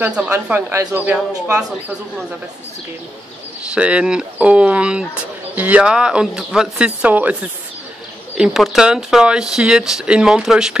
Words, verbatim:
Ganz am Anfang, also wir haben Spaß und versuchen unser Bestes zu geben. Schön. Und ja, und was ist so, es ist important für euch hier in Montreux spielen?